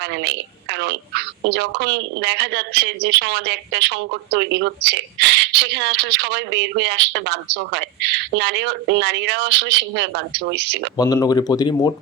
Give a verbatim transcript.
পারে নাই। কারণ যখন দেখা যাচ্ছে যে সমাজে একটা সংকট তৈরি হচ্ছে, সেখানে আসলে সবাই বের হয়ে আসতে বাধ্য হয়, নারী নারীরাও আসলে সেভাবে বাধ্য হয়েছিল। বন্দরনগরী প্রতিটি মোট